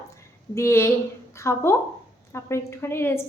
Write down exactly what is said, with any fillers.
দিয়ে খাবো, তারপরে একটুখানি রেস্ট